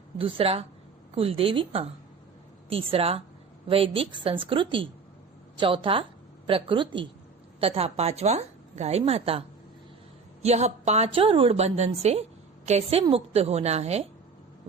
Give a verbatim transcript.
दूसरा कुलदेवी माँ, तीसरा वैदिक संस्कृति, चौथा प्रकृति तथा पांचवा गाय माता। यह पांचों रूढ़ बंधन से कैसे मुक्त होना है